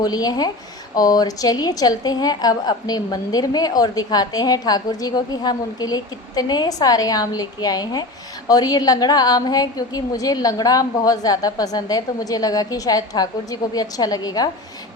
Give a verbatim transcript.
लिए हैं और चलिए चलते हैं अब अपने मंदिर में और दिखाते हैं ठाकुर जी को कि हम उनके लिए कितने सारे आम लेके आए हैं। और ये लंगड़ा आम है क्योंकि मुझे लंगड़ा आम बहुत ज़्यादा पसंद है, तो मुझे लगा कि शायद ठाकुर जी को भी अच्छा लगेगा